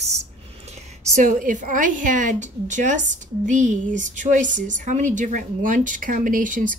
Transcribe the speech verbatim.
box. So if I had just these choices, how many different lunch combinations